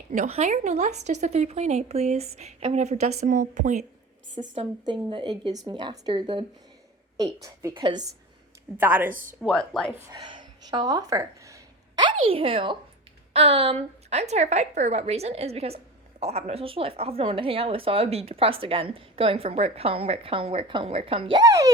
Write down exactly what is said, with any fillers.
No higher, no less, just a three point eight, please. And whatever decimal point system thing that it gives me after the eight, because that is what life shall offer. Anywho, um, I'm terrified for what reason is because I'll have no social life. I'll have no one to hang out with, so I'll be depressed again, going from work home, work home, work home, work home. Yay!